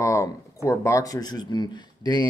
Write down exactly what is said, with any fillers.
um, core boxers who's been day in